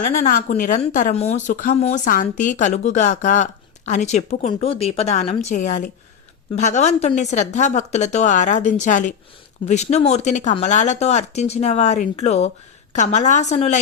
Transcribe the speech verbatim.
వలన నాకు నిరంతరము సుఖము శాంతి కలుగుగాక అని చెప్పుకుంటూ దీపదానం చేయాలి. భగవంతుణ్ణి శ్రద్ధాభక్తులతో ఆరాధించాలి. విష్ణుమూర్తిని కమలాలతో అర్చించిన వారింట్లో కమలాసనులై